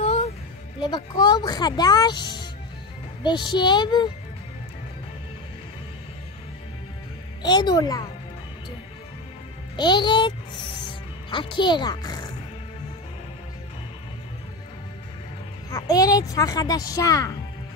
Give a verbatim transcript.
למקום חדש בשם אין עולם, ארץ הקרח, הארץ החדשה.